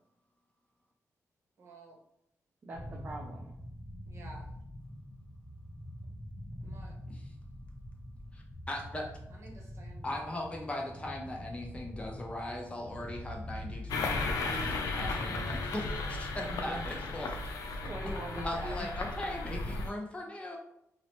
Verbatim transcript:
Well, that's the problem. Yeah. I'm not... Uh, that, I need to stay in. I'm hoping by the time that anything does arise, I'll already have ninety-two. I'll be like, okay, making room for new.